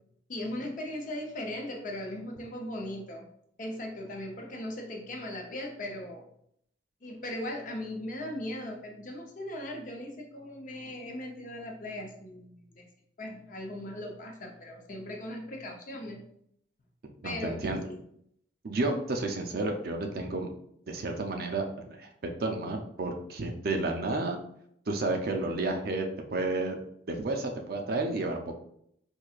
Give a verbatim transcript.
Y es una experiencia diferente, pero al mismo tiempo es bonito. Exacto, también porque no se te quema la piel, pero, y, pero igual a mí me da miedo. Pero yo no sé nadar, yo ni sé cómo me he metido a la playa sin decir, pues algo malo pasa, pero siempre con las precauciones. No te Pero entiendo. Yo te soy sincero, yo le tengo de cierta manera respeto al mar porque de la nada tú sabes que el oleaje te puede, de fuerza te puede atraer y llevar